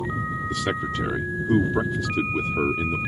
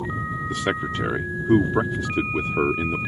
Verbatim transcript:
The secretary, who breakfasted with her in the